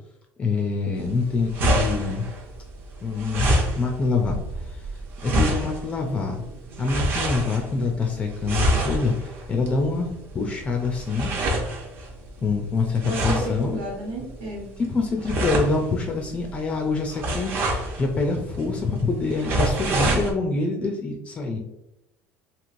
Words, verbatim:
É, não tem aqui uma máquina de lavar. Essa é a máquina de lavar. A máquina de lavar, quando ela está secando tudo, ela dá uma puxada assim, com uma certa pressão. É. Tipo uma centrifugadora, ela dá uma puxada assim, aí a água já seca, já pega força para poder subir na mangueira e sair.